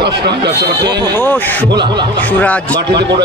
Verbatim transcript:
সুরাজ